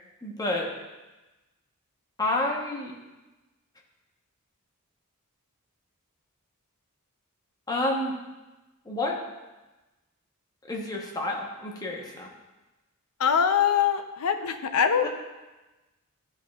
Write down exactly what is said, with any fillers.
But I um, what is your style? I'm curious now. Uh, have I don't